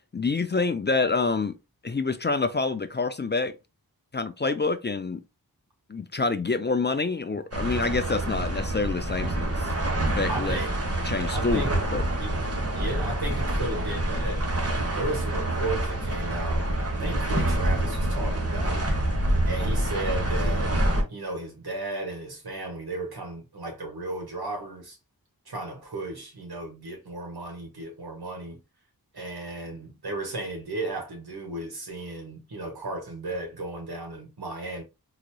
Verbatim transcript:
Do you think that um he was trying to follow the Carson Beck kind of playbook and try to get more money? Or I mean, I guess that's not necessarily the same since Beck I think, left change I schools, think, but he, yeah, I think he could have did that. There was some reports that came out. I think Clay Travis was talking about it, and he said that you know his dad and his family they were kind of like the real drivers, trying to push, you know, get more money, get more money. And they were saying it did have to do with seeing, you know, Carson Beck going down to Miami